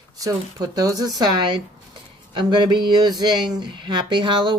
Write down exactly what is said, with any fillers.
So put those aside. I'm going to be using Happy Halloween.